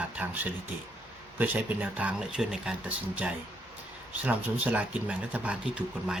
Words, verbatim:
ทางสถิติเพื่อใช้เป็นแนวทางและช่วยในการตัดสินใจสนับสนุนสลากกินแบ่งรัฐบาลที่ถูกกฎหมาย